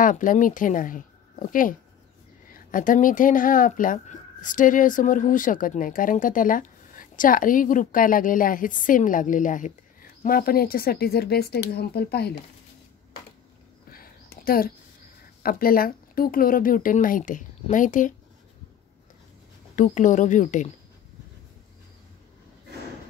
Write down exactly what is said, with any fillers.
हा आपला मिथेन आहे. ओके, आता मिथेन हा आपला स्टेरिओसमर होऊ शकत नाही कारण का त्याला चारही ग्रुप काय लागलेले आहेत, सेम लागलेले आहेत. मग आपण याच्यासाठी जर बेस्ट एक्झाम्पल पाहिलं तर आपल्याला टू क्लोरोब्युटेन माहिती आहे माहिती आहे टू क्लोरोब्युटेन